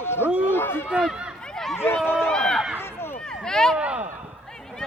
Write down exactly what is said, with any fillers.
어, 진짜.